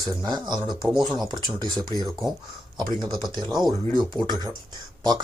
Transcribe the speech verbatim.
என்ன, அதனோட promotion opportunities எப்படி இருக்கும் அப்படிங்கிறத பற்றியெல்லாம் ஒரு வீடியோ போட்டிருக்கிறேன். பார்க்க